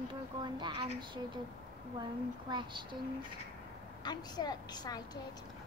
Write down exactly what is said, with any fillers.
We're going to answer the worm questions. I'm so excited.